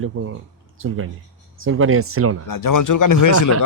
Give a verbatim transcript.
এরকম চুলকানি চুলকানি ছিল না যখন চুলকানি হয়েছিল